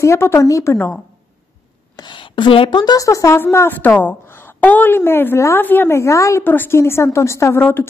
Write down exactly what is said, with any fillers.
από τον ύπνο. Βλέποντας το θαύμα αυτό, όλοι με ευλάβεια μεγάλη προσκύνησαν τον σταυρό του